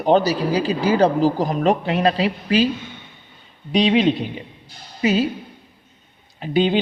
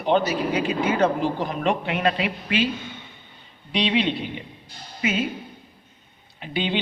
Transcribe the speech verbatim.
और देखेंगे कि डी डब्ल्यू को हम लोग कहीं ना कहीं पी डी वी लिखेंगे, पी डी वी